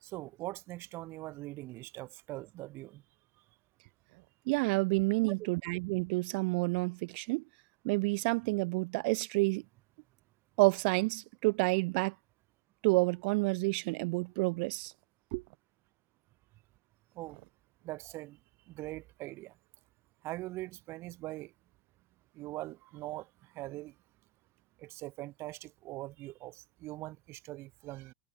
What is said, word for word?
So, what's next on your reading list after the Dune? Yeah, I've been meaning to dive into some more nonfiction, maybe something about the history of science to tie it back to our conversation about progress. Oh, that's a great idea. Have you read Spanish by Yuval Noah Harari? It's a fantastic overview of human history from